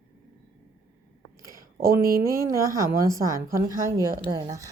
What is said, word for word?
องค์นี้นี่เนื้อหามวลสารค่อนข้างเยอะเลยนะคะ